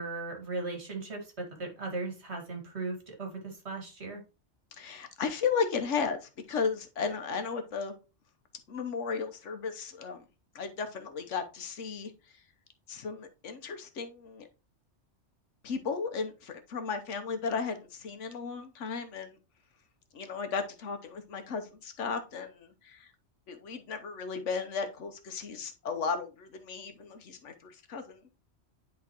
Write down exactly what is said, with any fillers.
relationships with other others has improved over this last year? I feel like it has because I know, I know with the memorial service, um, I definitely got to see some interesting people and fr- from my family that I hadn't seen in a long time. And, you know, I got to talking with my cousin Scott, and we- we'd never really been that close because he's a lot older than me, even though he's my first cousin.